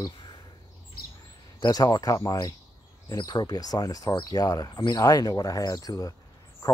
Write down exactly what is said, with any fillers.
That's how I caught my inappropriate sinus tracheata. I mean, I didn't know what I had till the